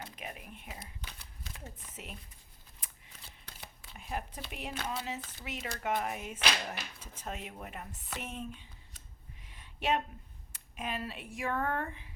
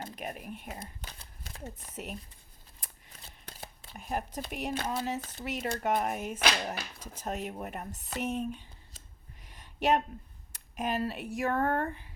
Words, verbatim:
I'm getting here. Let's see. I have to be an honest reader, guys, uh, to tell you what I'm seeing. Yep. And your